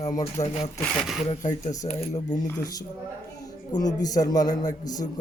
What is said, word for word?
আমার জায়গা আত্মসাৎ করে খাইতেছে, আইলো ভূমিদস্যু, কোনো বিচার মানে না, কিছু